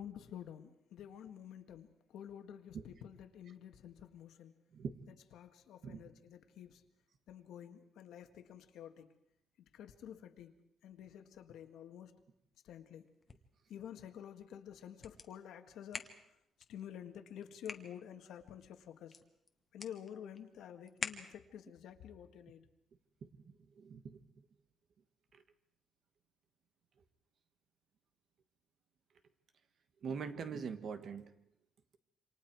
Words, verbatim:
want to slow down. They want momentum. Cold water gives people that immediate sense of motion, that sparks of energy that keeps them going when life becomes chaotic. It cuts through fatigue and resets the brain almost instantly. Even psychological, the sense of cold acts as a stimulant that lifts your mood and sharpens your focus. When you're overwhelmed, the awakening effect is exactly what you need. Momentum is important.